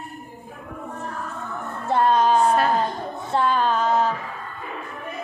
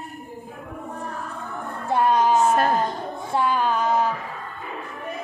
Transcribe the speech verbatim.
Da.